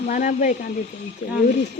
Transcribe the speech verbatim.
మన అబ్బాయి కందిస్తుంది